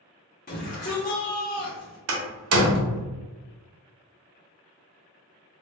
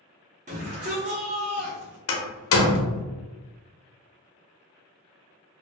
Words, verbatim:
Two more!